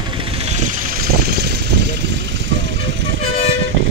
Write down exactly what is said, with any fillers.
(no speech)